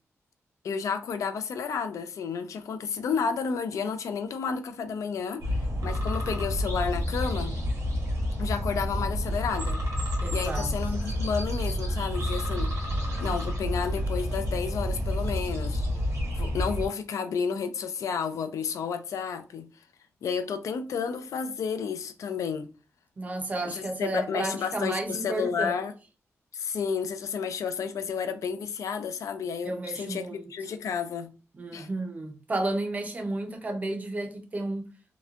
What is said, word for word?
Eu já acordava acelerada, assim, não tinha acontecido nada no meu dia, não tinha nem tomado café da manhã, mas como eu peguei o celular na cama, eu já acordava mais acelerada. E aí tá sendo Exato. um desmame mesmo, sabe? De assim, não, vou pegar depois das dez horas pelo menos. Vou- Não vou ficar abrindo rede social, vou abrir só o WhatsApp. E aí eu tô tentando fazer isso também. Nossa, eu Não acho sei que se essa você é a ba- mexe prática bastante no mais celular. importante. Sim, não sei se você mexe bastante, mas eu era bem viciada, sabe? E aí Eu eu mexo sentia que me muito. prejudicava. Uhum. Falando em mexer muito, acabei de ver aqui que tem um